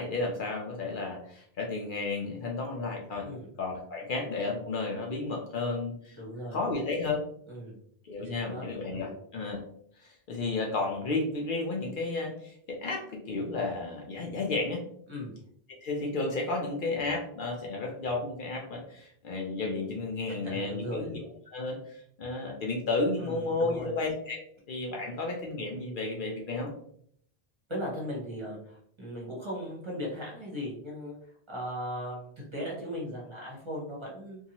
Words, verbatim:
để làm sao có thể là trả tiền hàng, hay thanh toán online thôi, Ừm. còn tài khoản khác để ở một nơi nào đó bí mật hơn, Đúng rồi. khó bị thấy hơn, Ừm, hiểu nha, mình đó. hiểu ý bạn rồi. Ờ, vậy thì, à, còn riêng v riêng với những cái, a, cái app, cái kiểu là, giả giả dạng á, Ừm. thì thì thị trường sẽ có những cái app nó sẽ rất giống những cái app, a, à, giao diện trên ngân hàng nè, Đúng những cái rồi. ứng dụng, ơ, ơ, tiền điện tử như Ừm, Momo, đúng rồi. Zalo Pay chẳng hạn, thì bạn có cái kinh nghiệm gì về về việc này hông? Với bản thân mình thì, ờ, ừm, mình cũng không phân biệt hãng hay gì, nhưng, ờ, thực tế đã chứng minh rằng là iPhone nó vẫn